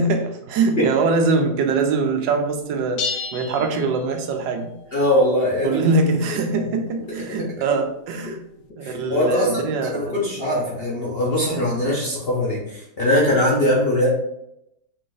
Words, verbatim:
يعني هو لازم كده، لازم الشعب المصري ما ما يتحركش غير لما يحصل حاجة. اه والله يعني. كلنا كده. اه. هو انت اصلا انا ما الدنيا. كنتش اعرف يعني، بص احنا ما عندناش الثقافه دي. يعني انا كان عندي قبل ولاد